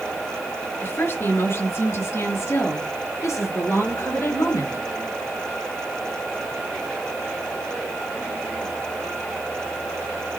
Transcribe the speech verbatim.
At first the emotion seemed to stand still. This is the long-coveted moment.